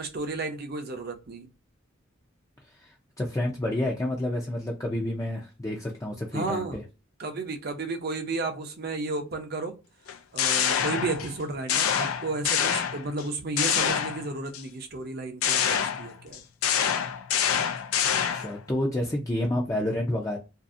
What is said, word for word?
Story line की कोई जरूरत नहीं। अच्छा, फ्रेंड्स बढ़िया है क्या? मतलब ऐसे, मतलब कभी भी मैं देख सकता हूँ उसे फ्री टाइम हाँ, पे? कभी भी कभी भी कोई भी आप उसमें ये ओपन करो, अ, कोई भी एपिसोड रैंडम आपको ऐसा कुछ, मतलब उसमें ये समझने की जरूरत नहीं कि स्टोरी लाइन क्या है, उसकी है क्या है। अच्छा, तो जैसे गेम आप वैलोरेंट वगैरह